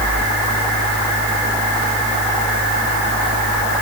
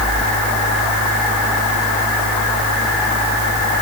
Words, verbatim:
(no speech)